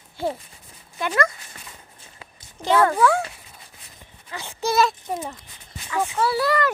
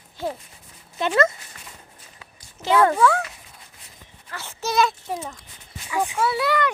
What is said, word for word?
কেন আজকে যাচ্ছে না সকালে